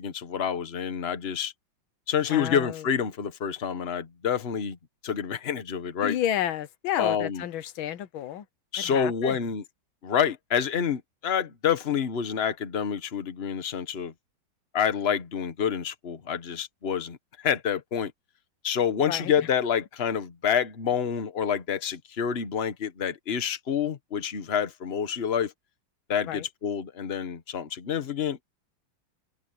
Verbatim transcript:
of what I was in. I just essentially was given Oh. freedom for the first time, and I definitely took advantage of it, right? Yes. Yeah, well, that's Um, understandable. It so when happens. right, as in I definitely was an academic to a degree in the sense of I like doing good in school. I just wasn't at that point. So once you Right. get that like kind of backbone or like that security blanket that is school, which you've had for most of your life, that gets Right. pulled and then something significant.